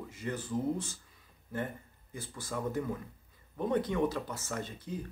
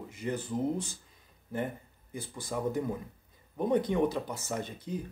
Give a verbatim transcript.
Jesus, né, expulsava demônio. Vamos aqui em outra passagem aqui,